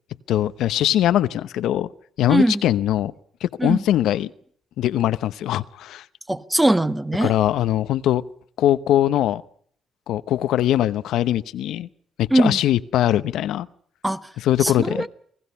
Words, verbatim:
えっと、いや出身山口なんですけど、山口うん。県の結構温うん。泉街で生まれたんですよ。あ、そうなんだね。だから、あの、本当高校の、こう、高校から家までの帰り道に、めっちゃ足うん。いっぱいあるみたいな、あ、そういうところそんな、で、